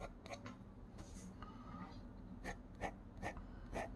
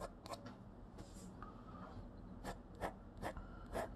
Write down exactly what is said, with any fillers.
(no speech)